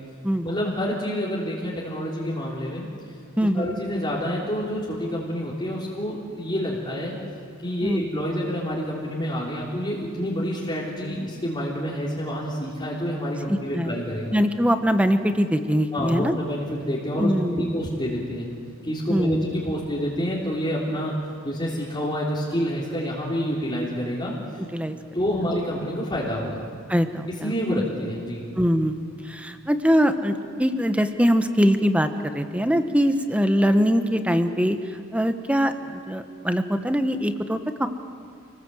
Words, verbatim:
हुँ। मतलब हर चीज़ अगर देखें टेक्नोलॉजी के मामले में, तो हुँ, सारी हुँ। चीज़ें ज़्यादा हैं, तो जो छोटी कंपनी होती है उसको ये लगता है कि ये हुँ। एम्प्लॉइज़ अगर हमारी कंपनी में आ गया, तो ये इतनी बड़ी स्ट्रैटेजी इसके माइंड में है, इसने वहाँ से सीखा है, तो ये हमारी कंपनी में सीखा है। ट्राई करेगा। यानी कि वो अपना बेनिफिट ही देखेंगे, हाँ, है वो ना? अपना बेनिफिट देखते हैं और उसको फ्री हुँ, पोस्ट दे देते हैं, कि इसको मैनेजर हुँ। की पोस्ट दे देते हैं, तो ये अपना जो इसने सीखा हुआ है, जो स्किल है इसका यहाँ पे यूटिलाइज़ करेगा, यूटिलाइज़ तो करेगा। हमारी कंपनी को फ़ायदा होगा। फ़ायदा होगा। इसलिए वो रखते हैं। जी। हुँ। अच्छा अ, एक जैसे कि हम स्किल की बात कर रहे थे, है ना? कि स लर्निंग के टाइम पे अ, क्या अ, मतलब होता है ना कि एक तो होता है